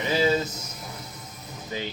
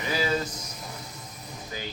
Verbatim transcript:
There it is. The